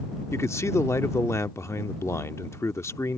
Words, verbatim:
You could see the light of the lamp behind the blind and through the screen